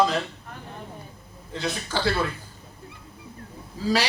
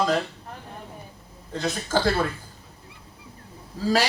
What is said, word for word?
Amen. Et je suis catégorique. Mais